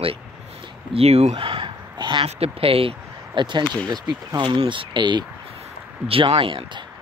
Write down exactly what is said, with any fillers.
correctly. You have to pay attention. This becomes a giant